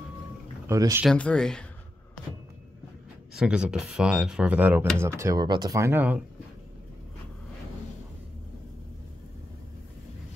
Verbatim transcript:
Otis Gen three. This one goes up to five, wherever that opens up to. We're about to find out.